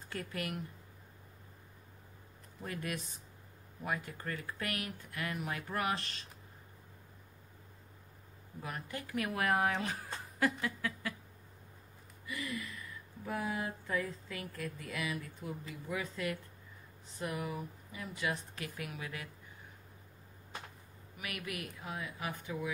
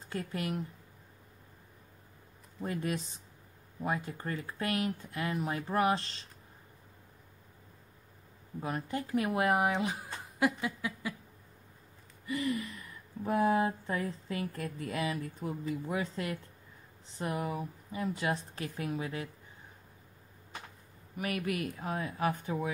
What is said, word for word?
keeping with this white acrylic paint and my brush. Gonna take me a while but I think at the end it will be worth it, so I'm just keeping with it. Maybe uh, afterwards